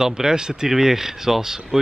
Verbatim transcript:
Dan bruist het hier weer zoals ooit.